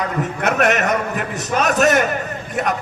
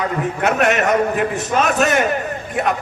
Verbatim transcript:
आज भी कर रहे हैं और मुझे विश्वास है कि